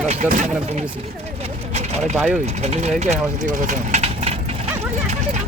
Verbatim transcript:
রাস্তার আমরা ফোন দিয়েছি আমার ভাই ওই হেলমেট গাড়ি কে আমার সাথে কথা